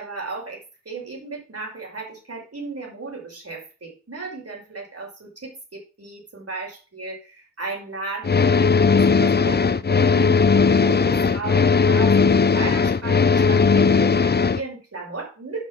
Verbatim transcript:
Aber auch extrem eben mit Nachhaltigkeit in der Mode beschäftigt, ne? Die dann vielleicht auch so Tipps gibt, wie zum Beispiel ein Laden Kleiderschrank mit ihren Klamotten